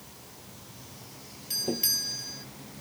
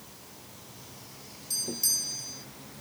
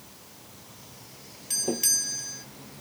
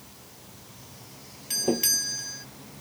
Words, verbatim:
(no speech)